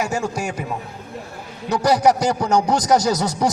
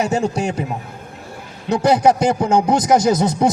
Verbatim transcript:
Perdendo tempo, irmão. Não perca tempo não, busca Jesus, busca